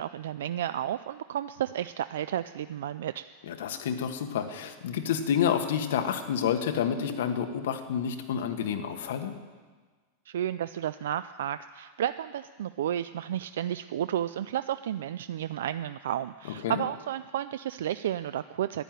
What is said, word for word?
auch in der Menge auf und bekommst das echte Alltagsleben mal mit. Ja, das klingt doch super. Gibt es Dinge, auf die ich da achten sollte, damit ich beim Beobachten nicht unangenehm auffalle? Schön, dass du das nachfragst. Bleib am besten ruhig, mach nicht ständig Fotos und lass auch den Menschen ihren eigenen Raum. Okay. Aber auch so ein freundliches Lächeln oder kurzer